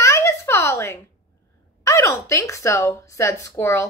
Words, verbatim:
sky is falling." "I don't think so," said Squirrel.